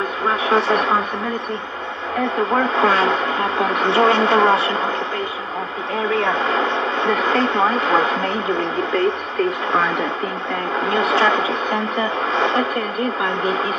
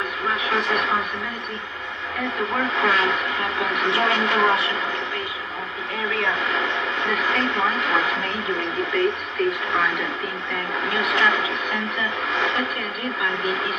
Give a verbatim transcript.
Russia's responsibility as the war crimes happened during the Russian occupation of the area. The statement was made during debates staged by the think tank New Strategy Center attended by the